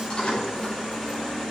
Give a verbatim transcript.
(no speech)